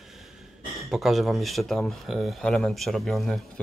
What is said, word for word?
Pokażę Wam jeszcze tam element przerobiony,